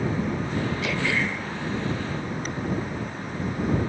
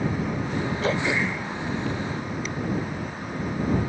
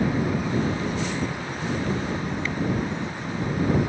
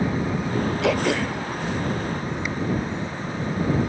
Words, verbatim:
(no speech)